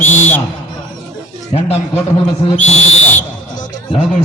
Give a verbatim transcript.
രണ്ടാം quarter final മത്സരം